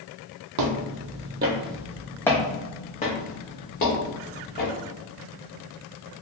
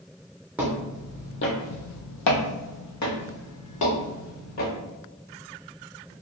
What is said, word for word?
(no speech)